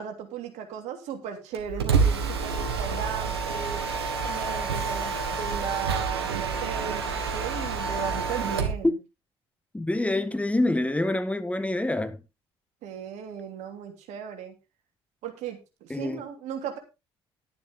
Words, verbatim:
rato publica cosas súper chéveres, así, súper restaurantes, como de la, de hotel, de súper bien. Sí, es increíble, es una muy buena idea. Sí, no, muy chévere. Porque, sí, Eh, no, nunca